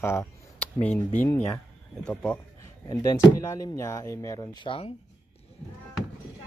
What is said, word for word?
uh, main beam niya. Ito po. And then sa ilalim niya ay meron siyang